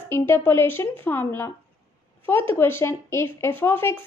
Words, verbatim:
interpolation formula. Fourth question, if f of x